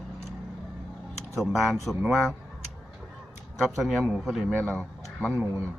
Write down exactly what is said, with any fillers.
สมบานสมนัวกับเสนียหมูพอดีแม่เรามันหมู